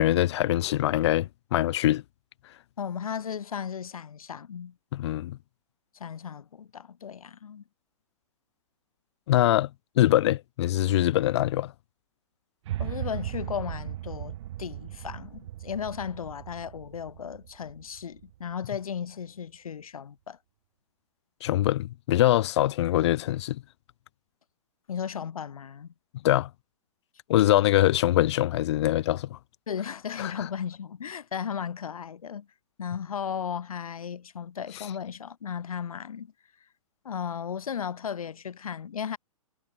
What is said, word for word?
因为在海边骑马应该蛮有趣的。哦，我们它是算是山上，嗯，山上的步道，对呀、啊。那日本呢？你是去日本的哪里玩？我日本去过蛮多地方，也没有算多啊，大概五六个城市。然后最近一次是去熊本。熊本比较少听过这些城市。你说熊本吗？对啊，我只知道那个熊本熊还是那个叫什么？是，对，熊本熊，对，它蛮可爱的。然后还熊，对，熊本熊，那它蛮，呃，我是没有特别去看，因为它